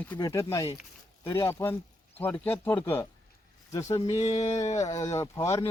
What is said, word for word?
भेटत नाही तरी आपण थोडक्यात थोडकं जसं मी फवारणी